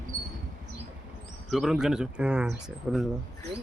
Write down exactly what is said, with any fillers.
Super untuk kan itu? Ah, super untuk.